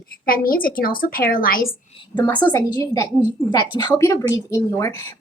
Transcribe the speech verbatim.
That means it can also paralyze the muscles that need you that that can help you to breathe in your